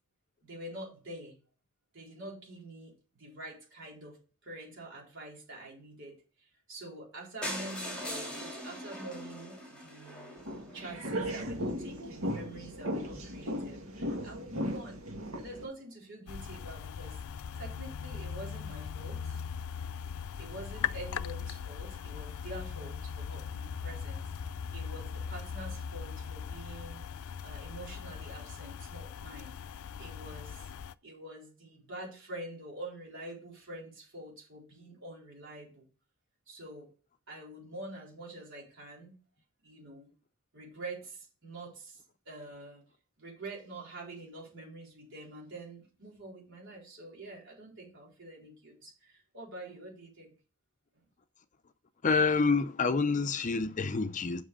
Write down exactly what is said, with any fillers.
They were not there. They did not give me the right kind of parental advice that I needed. So after mourning, after mourning the chances that were not taken, memories that were not created, I will move on. And there's nothing to feel guilty about because technically it wasn't my fault. It wasn't anybody's fault. It was their fault for not being present. It was the partner's fault for being uh, emotionally absent, not mine. It was it was the bad friend or unreliable friend's fault for being unreliable. So I would mourn as much as I can, you know, regret not uh regret not having enough memories with them and then move on with my life. So yeah, I don't think I'll feel any guilt. What about you? What do you think? Um, I wouldn't feel any guilt.